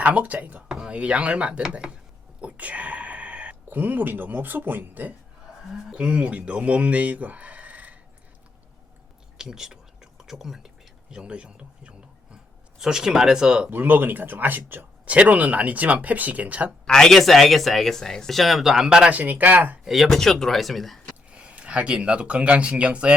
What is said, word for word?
다 먹자 이거. 어, 이거 양 얼마 안 된다 이거. 오차. 국물이 너무 없어 보이는데? 국물이 너무 없네 이거. 김치도 조, 조금만 리필. 이 정도 이 정도 이 정도. 응. 솔직히 말해서 물 먹으니까 좀 아쉽죠. 제로는 아니지만 펩시 괜찮? 알겠어 알겠어 알겠어 알겠어. 시청자분들 또 안 바라시니까 옆에 치워두도록 하겠습니다. 하긴 나도 건강 신경 써야